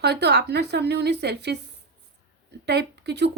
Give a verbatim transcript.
হয়তো আপনার সামনে উনি সেলফিশ টাইপ কিছু